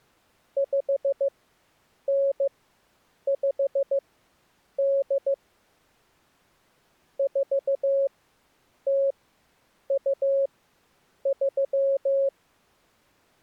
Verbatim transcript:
(no speech)